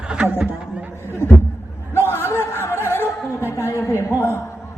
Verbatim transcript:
ใครจะตามน้องหาเรื่องหน้ามาได้เลยลูกจัดการเองเสด็จพ่อ